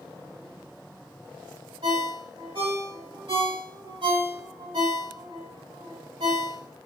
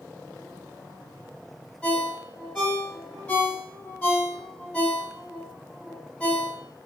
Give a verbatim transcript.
(no speech)